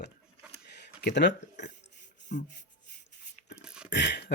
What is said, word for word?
कितना